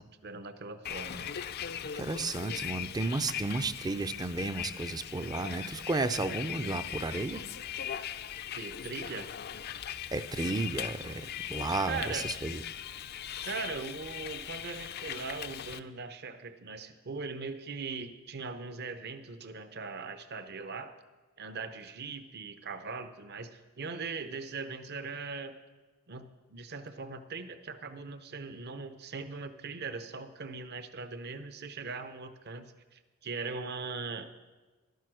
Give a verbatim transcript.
estiveram daquela forma. Interessante, mano. Tem umas, tem umas trilhas também, umas coisas por lá, né? Tu conhece alguma lá por areia? Trilha? É trilha, é lago, essas coisas. Cara, o, quando a gente foi lá, o dono da chácara que nós ficou, ele meio que tinha alguns eventos durante a, a estadia lá, andar de jipe, cavalo e tudo mais. E um de, desses eventos era, uma, de certa forma, trilha, que acabou não sendo, não sendo uma trilha, era só um caminho na estrada mesmo, e você chegar a um outro canto, que era uma,